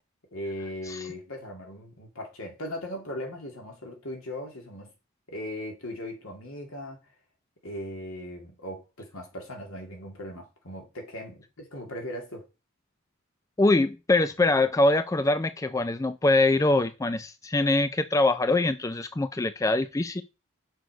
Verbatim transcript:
eh, pues armar un, un parche. Pues no tengo problema si somos solo tú y yo, si somos eh, tú y yo y tu amiga, eh, o pues más personas, no hay ningún problema. Como te queden, es como prefieras tú. Uy, pero espera, acabo de acordarme que Juanes no puede ir hoy. Juanes tiene que trabajar hoy, entonces como que le queda difícil.